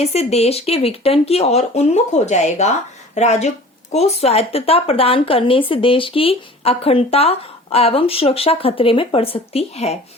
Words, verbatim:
से देश के विघटन की ओर उन्मुख हो जाएगा। राज्यों को स्वायत्तता प्रदान करने से देश की अखंडता एवं सुरक्षा खतरे में पड़ सकती है।